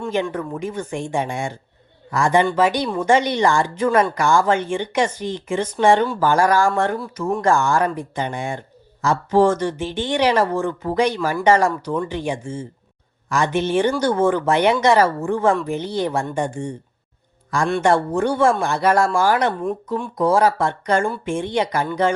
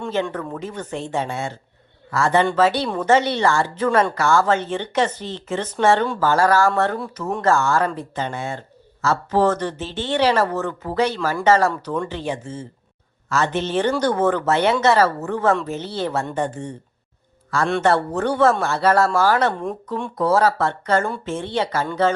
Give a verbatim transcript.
என்று முடிவு செய்தனர். அதன்படி முதலில் அர்ஜுனன் காவல் இருக்க ஸ்ரீ கிருஷ்ணரும் பலராமரும் தூங்க ஆரம்பித்தனர். அப்போது திடீரென ஒரு புகை மண்டலம் தோன்றியது. அதில் இருந்து ஒரு பயங்கர உருவம் வெளியே வந்தது. அந்த உருவம் அகலமான மூக்கும் கோர பற்களும் பெரிய கண்களும்